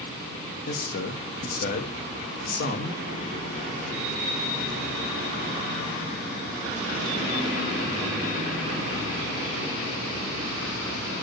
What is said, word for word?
Yes, sir, said some.